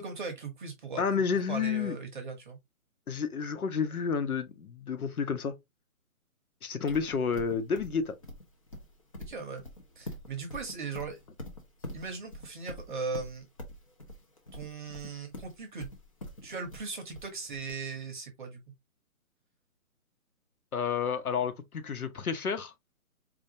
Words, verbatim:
comme toi avec le quiz pour Ah, mais apprendre j'ai pour parler vu, euh, italien, tu vois. j'ai- je crois que j'ai vu un de, de contenu comme ça. J'étais tombé sur euh, David Guetta. Ok, ouais. Mais du coup, ouais, c'est genre, imaginons pour finir, euh, ton contenu que tu as le plus sur TikTok, c'est c'est quoi du coup? Euh, alors, le contenu que je préfère,